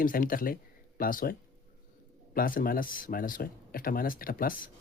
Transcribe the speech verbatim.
same থাকলে plus হয়, plus and minus minus হয়, একটা মাইনাস একটা প্লাস